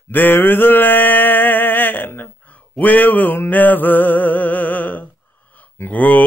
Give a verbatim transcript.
There is a land where we'll never grow